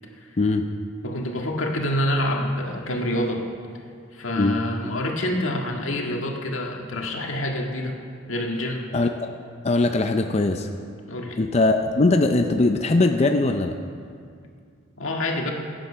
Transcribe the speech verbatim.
إمم. فكنت بافكّر كده إن أنا ألعب كام رياضة، إمم. فما قريتش أنت عن أي رياضات كده ترشّح لي حاجة جديدة غير الgym؟ أقول لك أقول لك على حاجة كويسة، قُل لي. أنت طَب أنت ج أنت ب بتحب الجري والّا لأ؟ آه عادي باجري.